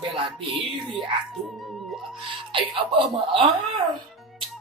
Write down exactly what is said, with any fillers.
bela diri atuh. Ai Abah mah